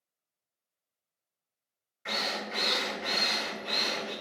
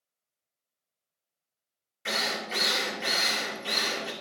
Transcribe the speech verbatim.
(no speech)